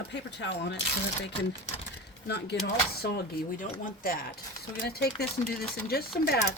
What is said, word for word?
a paper towel on it so that they can not get all soggy. We don't want that. So we're going to take this and do this in just some batch